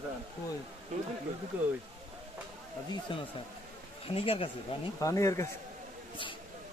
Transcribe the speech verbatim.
পানি কার কাছে পানি পানি এর কাছে